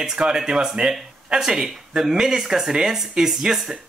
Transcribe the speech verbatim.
使われていますね。Actually, the meniscus lens is used